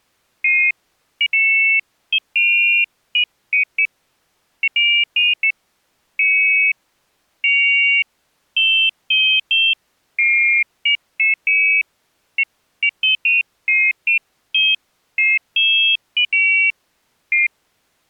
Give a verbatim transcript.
(no speech)